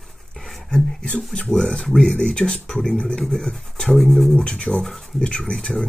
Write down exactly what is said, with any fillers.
And it's always worth really just putting a little bit of toeing the water job, literally toeing